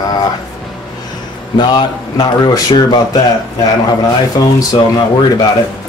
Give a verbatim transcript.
Uh, not, not real sure about that. I don't have an iPhone, so I'm not worried about it.